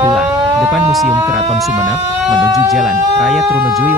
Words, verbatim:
Itulah, depan Museum Keraton Sumenep, menuju Jalan Raya Trunojoyo.